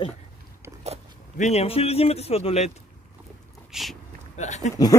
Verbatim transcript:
Viņiem šī zīmētas vadulēt.